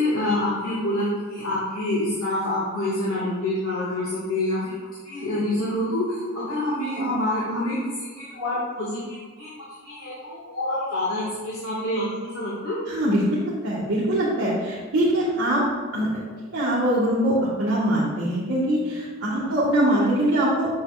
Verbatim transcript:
अ, आपने बोला कि आपके स्टाफ आपको ऐसे रैंडमली इग्नोर कर सकते हैं या फिर कुछ भी रीज़न हो, तो अगर हमें हमारे हमें किसी के टुवर्ड पॉज़िटिवली कुछ भी है तो वो हम ज़्यादा एक्सप्रेस ना करें, आपको ऐसा लगता है? हाँ, बिल्कुल लगता है, बिल्कुल लगता है। ठीक है, आप अ, ठीक है, आप अगर उनको अपना मानते हैं क्योंकि आप तो अपना मानते हैं क्योंकि आपको